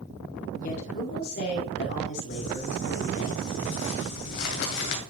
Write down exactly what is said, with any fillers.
Yet who will say that all his labor is wasted?